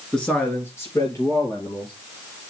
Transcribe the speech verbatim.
The silence spread to all animals.